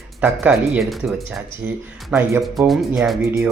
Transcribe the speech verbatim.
தக்காளி எடுத்து வச்சாச்சு. நான் எப்பவும் என் வீடியோ